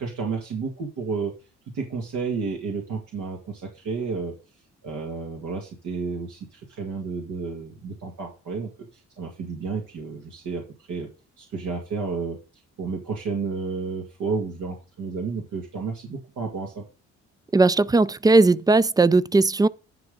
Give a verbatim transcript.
cas, je te remercie beaucoup pour, heu, tous tes conseils et et le temps que tu m'as consacré, heu heu, voilà, c'était aussi très, très bien de de de t'en parler, donc heu, ça m'a fait du bien et puis, heu, je sais à peu près, heu, ce que j'ai à faire, heu, pour mes prochaines, heu, fois où je vais rencontrer mes amis, donc heu, je te remercie beaucoup par rapport à ça. Et ben, je t'en prie, en tout cas, hésite pas si tu as d'autres questions.